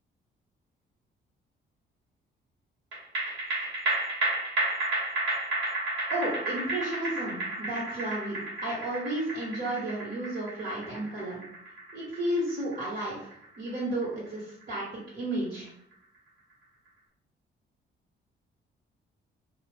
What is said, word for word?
Oh, Impressionism. That's lovely. I always enjoy their use of light and color. It feels so alive, even though it's a static image.